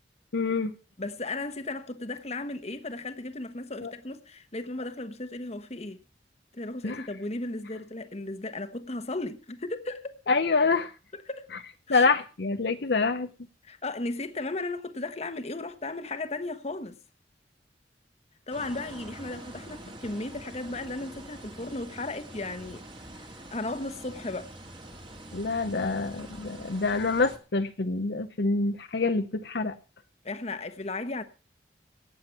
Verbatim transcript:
امم. بس انا نسيت انا كنت داخله اعمل ايه، فدخلت جبت المكنسه وقفت اكنس. لقيت ماما داخله بتبص لي بتقولي هو في ايه؟ قلت لها باكل. قالت لي طب وليه بالازدال؟ قلت لها الازدال انا كنت هصلي. ايوه، سرحتي، هتلاقيكي سرحتي. اه نسيت تماما انا كنت داخله اعمل ايه ورحت اعمل حاجه تانية خالص. طبعا بقى يعني احنا فتحنا كميه الحاجات بقى اللي انا نسيتها في الفرن واتحرقت يعني. هنقعد للصبح بقى. لا، ده ده, ده انا ماستر في ال... في الحاجه اللي بتتحرق. احنا في العادي